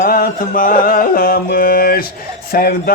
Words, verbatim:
atmamış sevda